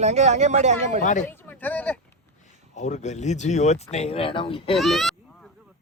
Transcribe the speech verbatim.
ಹಂಗೆ ಹಂಗೆ ಮಾಡಿ ಹಂಗೆ ಮಾಡಿ ಅವ್ರ ಗಲೀಜು ಯೋಚನೆ ನಮ್ಗೆ